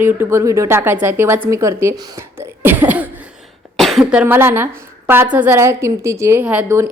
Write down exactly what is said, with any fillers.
यूट्यूबवर व्हिडिओ टाकायचा आहे तेव्हाच मी करते. तर तर मला ना पाच हजारा किमतीचे ह्या दोन